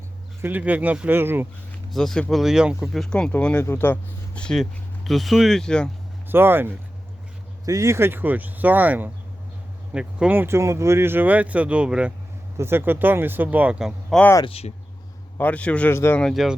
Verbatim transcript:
Філіп, як на пляжу засипали ямку піском, то вони тут всі тусуються. Саймік, ти їхати хочеш? Сайма. Як кому в цьому дворі живеться добре, то це котам і собакам. Арчі. Арчі вже жде Надежду.